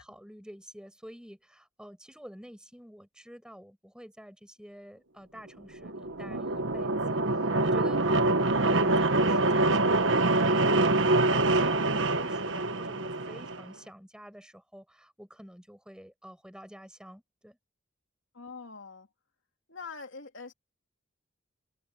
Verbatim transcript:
考虑这些。所以，呃，其实我的内心我知道我不会在这些，呃，大城市里待一辈子。我觉得可能非常想家的时候，我可能就会，呃，回到家乡，对。哦，那呃呃